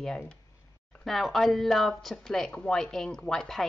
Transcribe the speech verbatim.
Now I love to flick white ink, white paint